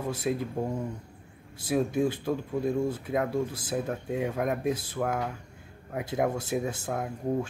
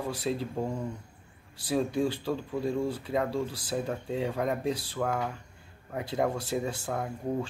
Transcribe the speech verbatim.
você de bom. O Senhor Deus Todo-Poderoso, Criador do céu e da terra, vai lhe abençoar, vai tirar você dessa angústia.